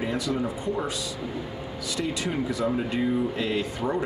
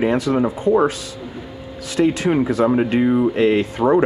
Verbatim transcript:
answer. Then of course, stay tuned because I'm going to do a throwdown